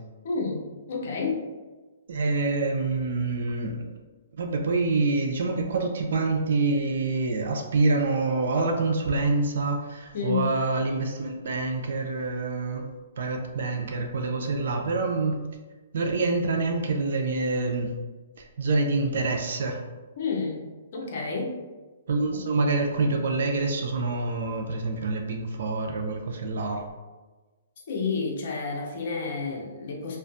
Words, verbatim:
Mh, okay. Ehm, vabbè, poi diciamo che qua tutti quanti aspirano o alla consulenza o Mh-mh. all'investment banker, eh, private banker, quelle cose là, però mh, non rientra neanche nelle mie mh, zone di interesse. Mh, okay. Poi non so, magari alcuni tuoi colleghi adesso sono per esempio nelle Big Four, quelle cose là. Sì, cioè alla fine le